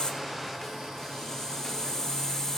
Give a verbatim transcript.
(no speech)